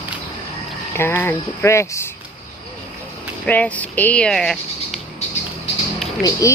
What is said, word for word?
Yan, fresh. Fresh air. May